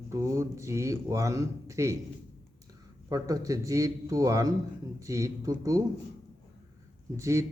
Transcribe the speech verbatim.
two জি one three, পরটা হচ্ছে জি two one, জি two two, জি